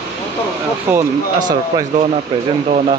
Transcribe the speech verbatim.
phone a surprise do na present do na